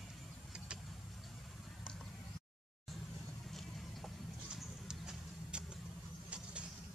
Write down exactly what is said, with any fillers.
(no speech)